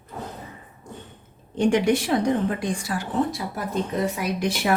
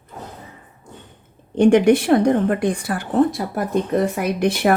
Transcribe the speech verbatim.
இந்த டிஷ் வந்து ரொம்ப டேஸ்ட்டாக இருக்கும். சப்பாத்திக்கு சைட் டிஷ்ஷாக